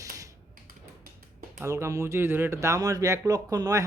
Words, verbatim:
হালকা মজুরি ধরে এটা দাম আসবে এক লক্ষ নয়